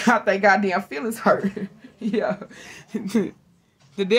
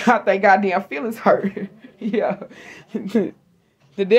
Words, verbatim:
I think goddamn feelings hurt. Yeah. The